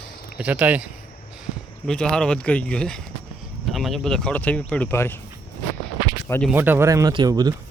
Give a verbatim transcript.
છતાંય ડૂચો સારો વધ કરી ગયો છે. આમાં જો બધા ખડ થઈ પડ્યું ભારી. બાજુ મોટા ભરાય એમ નથી એવું બધું.